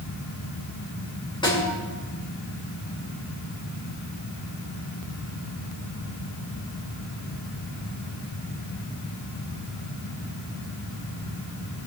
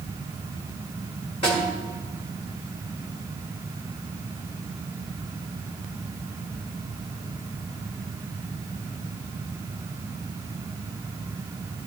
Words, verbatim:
(no speech)